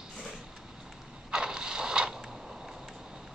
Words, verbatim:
(no speech)